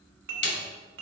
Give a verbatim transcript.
(no speech)